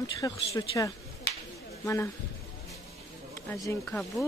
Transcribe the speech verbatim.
Chiqishlucha. Mana. Azinka bu.